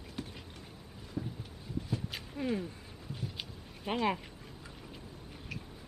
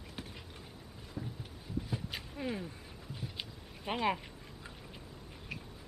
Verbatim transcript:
嗯，很好。